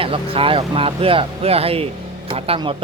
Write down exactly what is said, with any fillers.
เราคลายออกมาเพื่อเพื่อให้ขาตั้งมอเตอร์